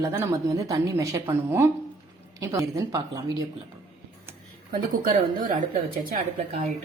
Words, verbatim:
தான் நம்ம வந்து தண்ணி மெஷர் பண்ணுவோம். இப்போ எதுன்னு பார்க்கலாம் வீடியோக்குள்ள. வந்து குக்கரை வந்து ஒரு அடுப்பில் வச்சாச்சு. அடுப்பில் காயிட்டோம்.